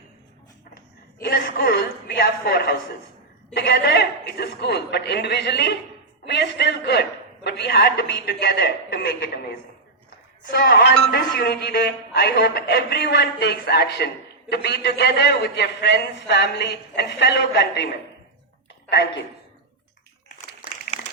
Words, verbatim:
In a school, we have four houses. Together, it's a school, but individually, we are still good. But we had to be together to make it amazing. So on this Unity Day, I hope everyone takes action to be together with your friends, family, and fellow countrymen. Thank you.